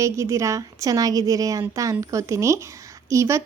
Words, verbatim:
ಹೇಗಿದ್ದೀರಾ? ಚೆನ್ನಾಗಿದ್ದೀರಿ ಅಂತ ಅಂದ್ಕೋತೀನಿ. ಇವತ್ತು